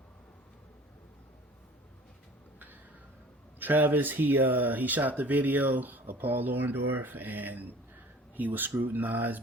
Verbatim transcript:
Travis, he uh, he shot the video of Paul Orndorff, and he was scrutinized